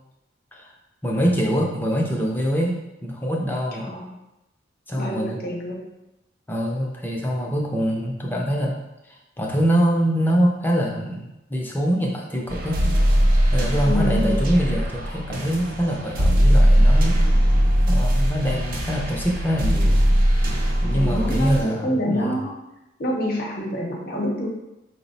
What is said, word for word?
Mười mấy triệu á, mười mấy triệu lượt view ấy, không ít đâu. Trời, Xong bao nhiêu rồi, tiền luôn. ờ, thì xong rồi cuối cùng tôi cảm thấy là mọi thứ nó nó khá là đi xuống, nhìn lại tiêu cực á. Nên là cái văn hóa đại đại chúng bây giờ tôi thấy cảm thấy khá là hời hợt, với lại nó ờ, nó đang khá là toxic khá là nhiều. Nhưng mà Nó kiểu như nó là cái vấn đề ừ, đó nó vi phạm về mặt đạo đức luôn.